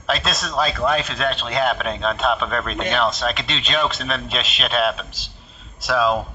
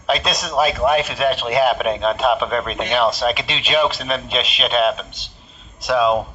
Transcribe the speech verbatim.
Like, this is like life is actually happening on top of everything yeah. else. I could do jokes and then just shit happens. So